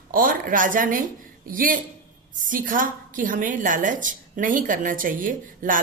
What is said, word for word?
और राजा ने ये सीखा कि हमें लालच नहीं करना चाहिए।